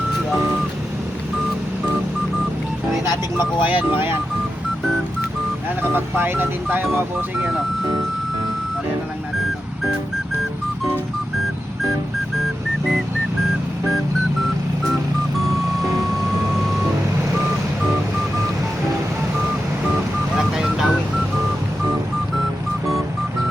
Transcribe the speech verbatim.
Try nating makuha yan mga yan. Yan, nakapagpain na din tayo mga bossing yan o. Palayan na lang natin ito. Yan tayong dawi.